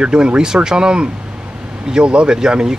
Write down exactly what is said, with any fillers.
you're doing research on them, you'll love it. Yeah, I mean, you